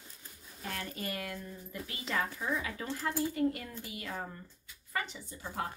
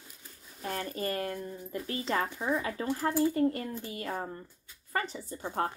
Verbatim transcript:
And in the B adapter, I don't have anything in the um, front zipper pocket.